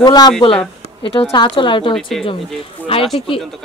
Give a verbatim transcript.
গোলাপ গোলাপ এটা হচ্ছে আঁচল আর এটা হচ্ছে জমি আর এটা কি